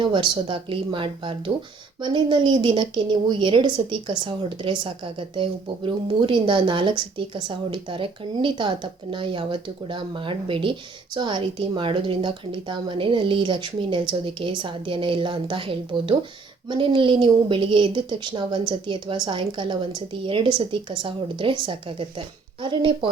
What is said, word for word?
ಒರೆಸೋದಾಗಲಿ ಮಾಡಬಾರ್ದು. ಮನೆಯಲ್ಲಿ ದಿನಕ್ಕೆ ನೀವು ಎರಡು ಸತಿ ಕಸ ಹೊಡೆದ್ರೆ ಸಾಕಾಗತ್ತೆ. ಒಬ್ಬೊಬ್ಬರು ಮೂರಿಂದ ನಾಲ್ಕು ಸತಿ ಕಸ ಹೊಡಿತಾರೆ. ಖಂಡಿತ ಆ ತಪ್ಪನ್ನು ಯಾವತ್ತೂ ಕೂಡ ಮಾಡಬೇಡಿ. ಸೊ ಆ ರೀತಿ ಮಾಡೋದ್ರಿಂದ ಖಂಡಿತ ಮನೆಯಲ್ಲಿ ಲಕ್ಷ್ಮಿ ನೆಲೆಸೋದಕ್ಕೆ ಸಾಧ್ಯನೇ ಇಲ್ಲ ಅಂತ ಹೇಳ್ಬೋದು. ಮನೆಯಲ್ಲಿ ನೀವು ಬೆಳಿಗ್ಗೆ ಎದ್ದ ತಕ್ಷಣ ಒಂದು ಸತಿ ಅಥವಾ ಸಾಯಂಕಾಲ ಒಂದು ಸತಿ ಎರಡು ಸತಿ ಕಸ ಹೊಡೆದ್ರೆ ಸಾಕಾಗತ್ತೆ. ಆರನೇ